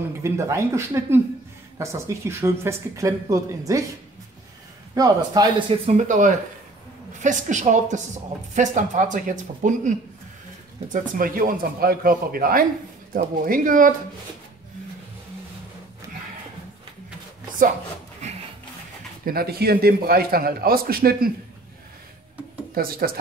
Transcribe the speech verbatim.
Gewinde reingeschnitten, dass das richtig schön festgeklemmt wird in sich. Ja, das Teil ist jetzt nun mittlerweile festgeschraubt, das ist auch fest am Fahrzeug jetzt verbunden. Jetzt setzen wir hier unseren Prallkörper wieder ein, da wo er hingehört. So, den hatte ich hier in dem Bereich dann halt ausgeschnitten, dass ich das